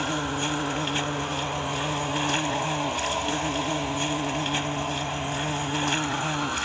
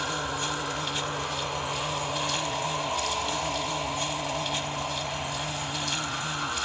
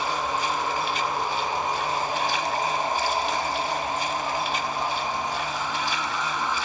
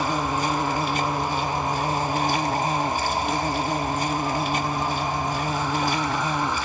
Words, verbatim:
(no speech)